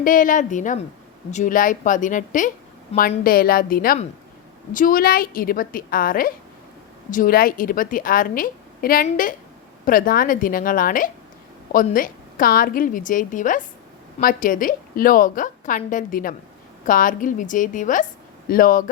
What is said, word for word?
Mandela தினம் ஜூலை பதினெட்டு Mandela தினம். ജൂലൈ ഇരുപത്തി ആറ് ജൂലൈ ഇരുപത്തി ആറിന് രണ്ട് പ്രധാന ദിനങ്ങളാണ്. ഒന്ന് കാർഗിൽ വിജയ് ദിവസ്, മറ്റേത് ലോക കണ്ടൽ ദിനം. കാർഗിൽ വിജയ് ദിവസ്, ലോക